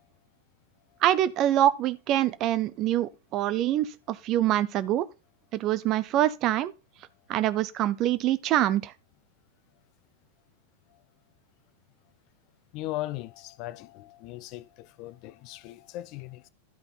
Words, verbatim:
I did a long weekend in New Orleans a few months ago. It was my first time and I was completely charmed. New Orleans is magical. The music, the food, the history. It's such a unique.